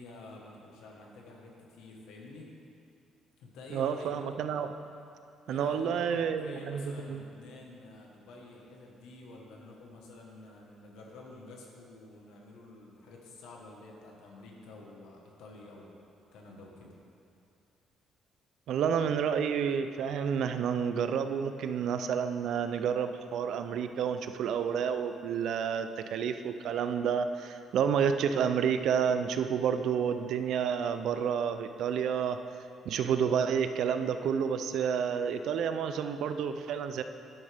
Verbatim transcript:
هي مش محتاجة حاجات كتير، فاهمني؟ انت ايه اه رأيك؟ فاهمك. انا انا والله ايه مثلا يعني نبيع الحتت دي، ولا نروحوا مثلا نجربوا نجازفوا ونعملوا الحاجات الصعبة اللي هي بتاعت أمريكا وإيطاليا وكندا وكده؟ والله انا من رأيي فاهم احنا نجربه. ممكن مثلا نجرب حوار امريكا ونشوف الاوراق والتكاليف والكلام ده. لو ما جاتش في امريكا نشوفه برضو الدنيا بره في ايطاليا، نشوفه دبي الكلام ده كله. بس ايطاليا معظم برضو فعلا زي